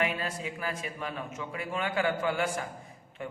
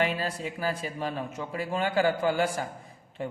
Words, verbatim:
minus એકના છેદમાં નવ ચોકડી ગુણાકાર અથવા લસા